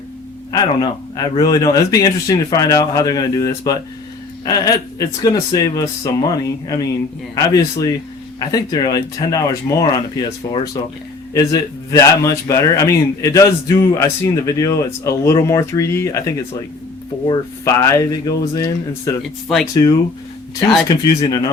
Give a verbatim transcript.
I don't know. I really don't. It'd be interesting to find out how they're going to do this, but uh, it's going to save us some money. I mean, yeah. obviously, I think they're like ten dollars more on the P S four, so yeah. is it that much better? I mean, it does do, I've seen the video, it's a little more three D. I think it's like four, five it goes in instead of it's like, two. Two's confusing enough.